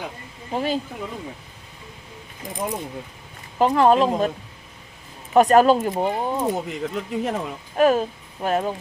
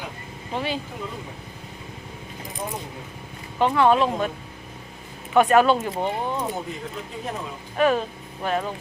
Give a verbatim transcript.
บ่มีของเฮาลงหมดเขาสิเอาลงอยู่บ่โอ้พี่ก็รถอยู่เฮียนเฮาเนาะเออบ่ได้ลง